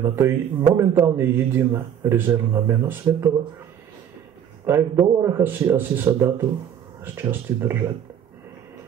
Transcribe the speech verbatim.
No to momentálne jediná rezervná mena svetová. Aj v dolarách asi, asi sa dá to z časti držať.